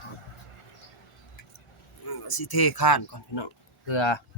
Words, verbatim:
สิเทข้านก่อนพี่น้องเพื่อ